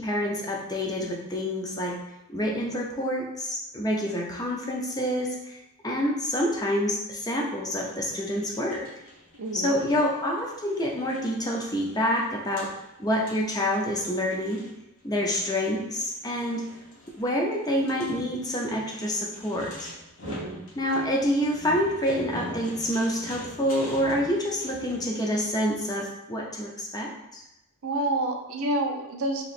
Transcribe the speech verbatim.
parents updated with things like written reports, regular conferences, and sometimes samples of the students' work. So you'll often get more detailed feedback about what your child is learning, their strengths, and where they might need some extra support. Now, uh, do you find written updates most helpful, or are you just looking to get a sense of what to expect? Well, you know, those